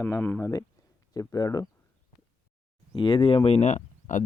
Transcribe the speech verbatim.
అన్నది చెప్పాడు. ఏది ఏమైనా